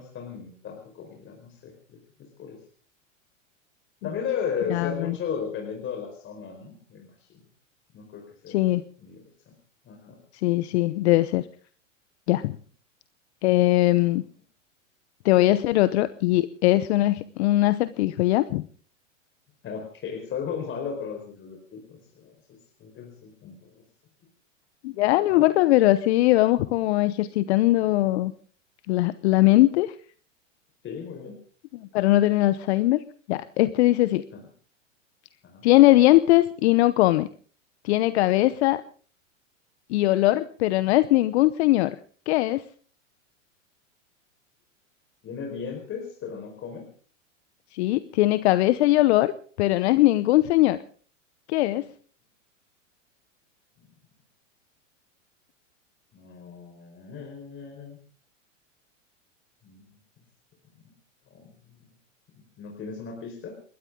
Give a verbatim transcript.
tan limitada como ya no sé, yo creo que es por eso. También debe de ser Ya, mucho dependiendo de la zona, ¿no? Me imagino. No creo que sea sí, universal. Ajá. sí, sí, debe ser. Ya. Em, te voy a hacer otro y es un, ej- un acertijo, ¿ya? Ok, soy muy malo con los acertijos. Entonces, creo que soy tanto los acertijos. Ya, no importa, pero así vamos como ejercitando la, la mente Sí, muy bien. para no tener Alzheimer. Ya, este dice así. Ajá. Ajá. Tiene dientes y no come. Tiene cabeza y olor, pero no es ningún señor. ¿Qué es? Tiene dientes, pero no come. Sí, tiene cabeza y olor, pero no es ningún señor. ¿Qué es? ¿No tienes una pista?